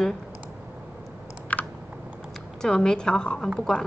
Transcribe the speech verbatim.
这我没调好，不管了。